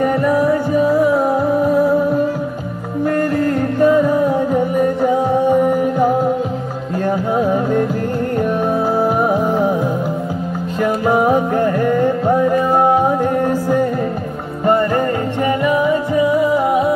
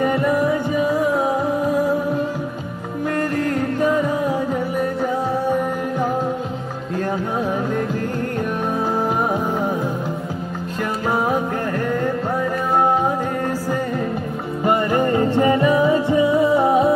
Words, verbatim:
चला जा मेरी तरह जल जाएगा यहाँ नदियाँ क्षमा कहे पर आने से परे चला जा।